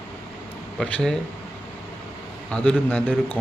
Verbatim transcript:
പക്ഷേ അതൊരു നല്ലൊരു